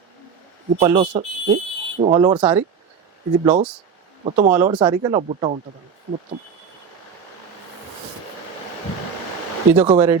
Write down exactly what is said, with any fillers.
ఇది పళ్ళు వస్తుంది, ఆల్ ఓవర్ సారీ. ఇది బ్లౌజ్, మొత్తం ఆల్ ఓవర్ సారీకి అలా బుట్ట ఉంటుందండి మొత్తం. ఇది ఒక వెరైటీ.